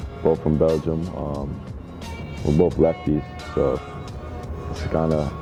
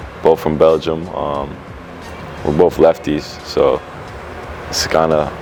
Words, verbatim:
both from Belgium. Um, we're both lefties, so it's kind of